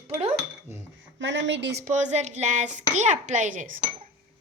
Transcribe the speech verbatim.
ఇప్పుడు మనం ఈ డిస్పోజల్ గ్లాస్కి అప్లై చేసుకోవాలి.